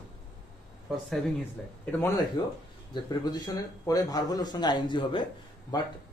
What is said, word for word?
For saving his life. এটা মনে রাখিও যে প্রিপোজিশনের পরে ভার্ব হলে ওর সঙ্গে আইএনজি হবে, বাট